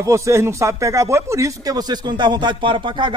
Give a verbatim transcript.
Vocês não sabem pegar boi, por isso que vocês, quando dá vontade, param pra cagar.